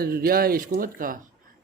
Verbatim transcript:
Zodiac, comment ka?